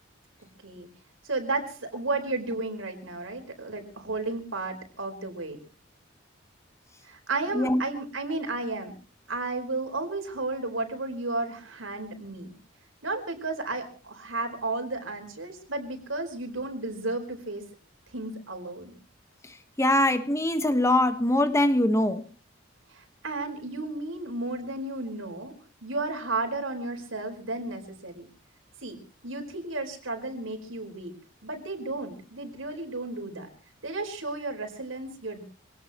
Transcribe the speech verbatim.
Okay. So that's what you're doing right now, right? Like holding part of the way. I am, Yeah. I, I mean, I am. I will always hold whatever your hand me. Not because I have all the answers, but because you don't deserve to face things alone. Yeah, it means a lot more than you know. And you mean more than you know. You are harder on yourself than necessary. See, you think your struggle make you weak, but they don't. They really don't do that. They just show your resilience, your